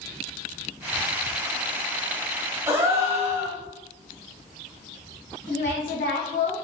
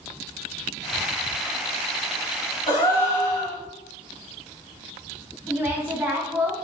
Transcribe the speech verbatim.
Can you answer that, Wolf?